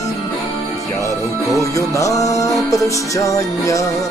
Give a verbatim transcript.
Я рукою на прощання